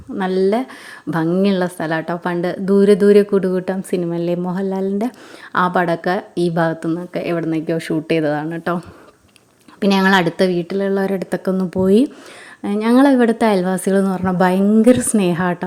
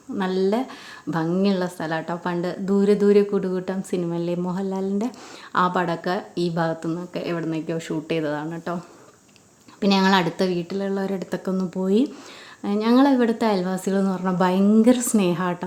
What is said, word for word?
നല്ല ഭംഗിയുള്ള സ്ഥലം കേട്ടോ. പണ്ട് ദൂരെ ദൂരെ കൂടുകൂട്ടം സിനിമയിലെ മോഹൻലാലിൻ്റെ ആ പടമൊക്കെ ഈ ഭാഗത്തു നിന്നൊക്കെ എവിടെ നിന്നൊക്കെയോ ഷൂട്ട് ചെയ്തതാണ് കേട്ടോ. പിന്നെ ഞങ്ങൾ അടുത്ത വീട്ടിലുള്ളവരടുത്തൊക്കെ ഒന്ന് പോയി. ഞങ്ങൾ ഇവിടുത്തെ അയൽവാസികൾ എന്ന് പറഞ്ഞാൽ ഭയങ്കര സ്നേഹം കേട്ടോ.